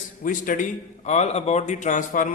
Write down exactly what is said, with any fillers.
we study all about the transformer